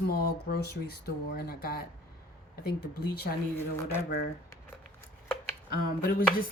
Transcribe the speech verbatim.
small grocery store, and I got, I think, the bleach I needed or whatever. Um, but it was just